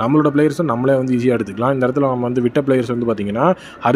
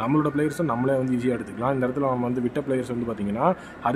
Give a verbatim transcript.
நம்மளோட பிளேயர்ஸை நம்மளே வந்து ஈஸியாக எடுத்துக்கலாம். இந்த இடத்துல நம்ம வந்து விட்ட பிளேயர்ஸ் வந்து பார்த்திங்கன்னா